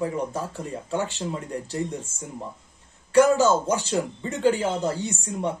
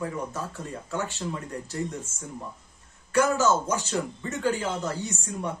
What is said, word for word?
ರೂಪಾಯಿಗಳ ದಾಖಲೆಯ ಕಲೆಕ್ಷನ್ ಮಾಡಿದೆ ಜೈಲರ್ ಸಿನಿಮಾ. ಕನ್ನಡ ವರ್ಷನ್ ಬಿಡುಗಡೆಯಾದ ಈ ಸಿನಿಮಾ